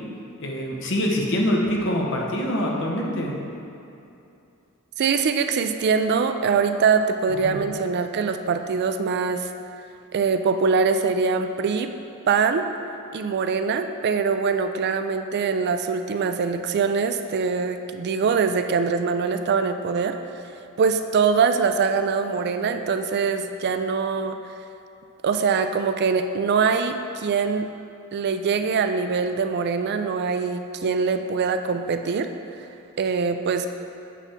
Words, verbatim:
Eh, ¿sigue existiendo el P R I como partido actualmente? Sí, sigue existiendo. Ahorita te podría mencionar que los partidos más eh, populares serían P R I, P A N y Morena, pero bueno, claramente en las últimas elecciones, te digo, desde que Andrés Manuel estaba en el poder, pues todas las ha ganado Morena, entonces ya no, o sea, como que no hay quien le llegue al nivel de Morena, no hay quien le pueda competir. Eh, pues